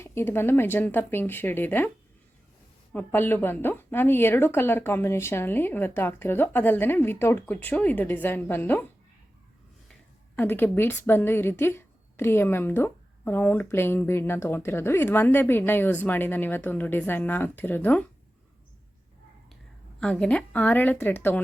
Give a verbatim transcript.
ಇದು ಬಂದು magenta pink shade ಇದೆ ಪಲ್ಲು ಬಂದು. ನಾನು ಎರಡು ಕಲರ್ ಕಾಂಬಿನೇಷನಲ್ಲಿ ಇವತ್ತು ಹಾಕ್ತಿರೋದು. ಅದಲ್ಲದೆ ವಿತೌಟ್ ಕುಚ್ಚು ಇದು ಡಿಸೈನ್ ಬಂದು. ಅದಕ್ಕೆ ಬೀಡ್ಸ್ ಬಂದು ಈ ರೀತಿ ತ್ರೀ ಎಮ್ ಎಮ್ದು ರೌಂಡ್ ಪ್ಲೇನ್ ಬೀಡನ್ನ ತೊಗೊತಿರೋದು. ಇದು ಒಂದೇ ಬೀಡನ್ನ ಯೂಸ್ ಮಾಡಿ ನಾನು ಇವತ್ತೊಂದು ಡಿಸೈನ್ನ ಹಾಕ್ತಿರೋದು. ಹಾಗೆಯೇ ಆರೇಳೆ ಥ್ರೆಡ್ ತೊಗೊಂಡು